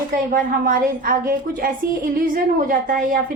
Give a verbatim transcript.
कई बार हमारे आगे कुछ ऐसी इल्यूजन हो जाता है या फिर